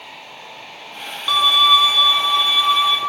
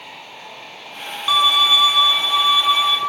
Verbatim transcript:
(no speech)